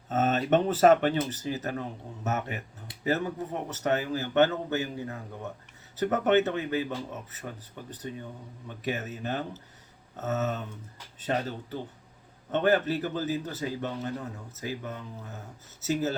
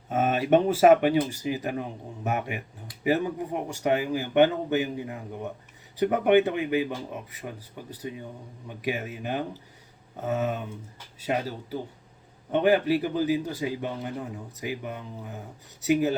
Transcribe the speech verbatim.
Uh, ibang usapan yung gusto nyo tanong kung bakit. No? Pero magpo-focus tayo ngayon. Paano ko ba yung ginagawa? So, ipapakita ko iba-ibang options pag gusto nyo mag-carry ng um, Shadow two. Okay, applicable din to sa ibang, ano, no? Sa ibang uh, single